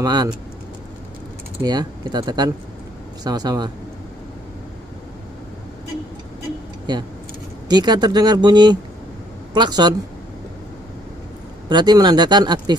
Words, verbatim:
Samaan. Ini ya, kita tekan sama-sama. Ya. Jika terdengar bunyi klakson, berarti menandakan aktif